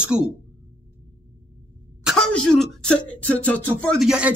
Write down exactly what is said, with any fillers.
school. Encourage you to, to, to, to further your education.